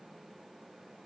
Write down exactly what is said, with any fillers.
(no speech)